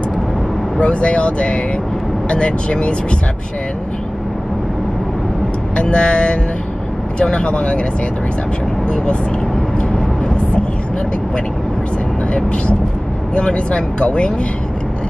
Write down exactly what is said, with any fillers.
rosé all day, and then Jimmy's reception. And then I don't know how long I'm gonna stay at the reception. We will see. We will see. I'm not a big wedding person. I'm just, the only reason I'm going